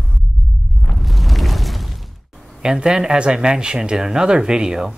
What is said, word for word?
And then, as I mentioned in another video,